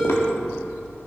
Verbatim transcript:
(no speech)